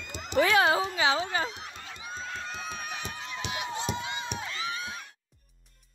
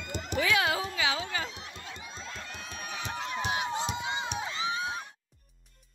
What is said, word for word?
Ui ơi, hôn gạo, hôn gạo.